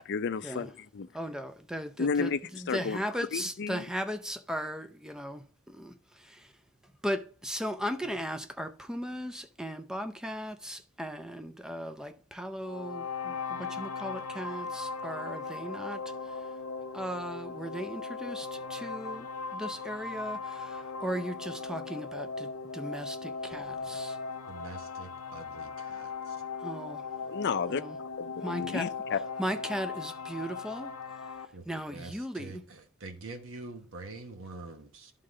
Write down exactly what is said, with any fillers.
You're gonna yeah. fucking. Oh no, the the, the, make the habits crazy. the habits are, you know. But so I'm gonna ask: are pumas and bobcats and uh, like palo, whatchamacallit cats, are they not? Uh, were they introduced to this area, or are you just talking about d domestic cats? Domestic ugly cats. Oh. No, they're. No. My cat, my cat is beautiful. Now, Yuli. They give you brain worms.